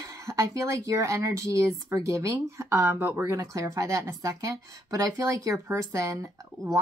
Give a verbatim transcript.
I feel like your energy is forgiving, um, but we're going to clarify that in a second. But I feel like your person wants